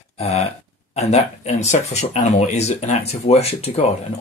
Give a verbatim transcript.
Uh, and that and sacrificial animal is an act of worship to God, and